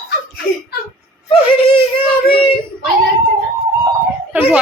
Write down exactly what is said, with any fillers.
পড়ে গেছে আমি